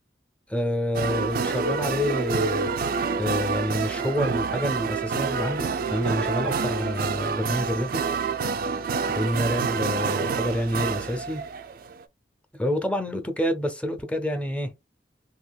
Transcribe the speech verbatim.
آآ شغّال عليه آآ يعني مش هو الحاجة الأساسية اللي عندي، لإن أنا شغّال أكتر على برنامج الRevit لإن ده يعتبر يعني إيه الأساسي، وطبعًا الAutoCAD بس الAutoCAD يعني إيه